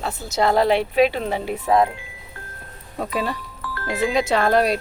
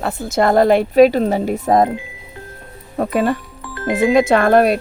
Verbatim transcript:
అసలు చాలా light weight ఉందండి ఈ సారీ. ఓకేనా, నిజంగా చాలా వెయిట్.